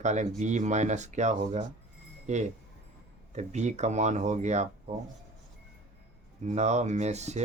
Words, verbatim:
निकालें B minus क्या होगा ए, तो बी का मान हो गया आपको नौ में से